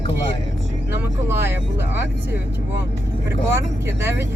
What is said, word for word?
Миколая. На Миколая були акції, типу, прикормки дев'ять